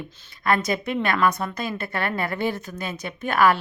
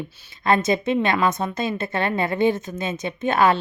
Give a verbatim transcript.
అని చెప్పి మా సొంత ఇంటి కల నెరవేరుతుంది అని చెప్పి ఆ